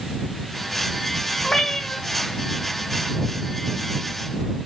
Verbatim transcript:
(no speech)